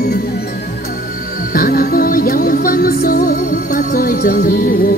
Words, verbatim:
但我有分數，不再像以往。